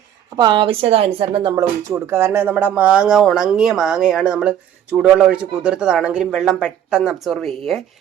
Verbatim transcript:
അപ്പോൾ ആവശ്യതാനുസരണം നമ്മൾ ഒഴിച്ചു കൊടുക്കുക. കാരണം നമ്മുടെ മാങ്ങ ഉണങ്ങിയ മാങ്ങയാണ്, നമ്മൾ ചൂടുവെള്ളം ഒഴിച്ച് കുതിർത്തതാണെങ്കിലും വെള്ളം പെട്ടെന്ന് അബ്സോർവ് ചെയ്യേ.